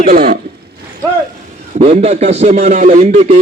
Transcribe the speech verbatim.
எந்த கஷ்டமானாலும் இன்றைக்கு